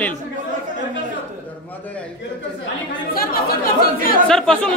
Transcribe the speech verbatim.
sir पासून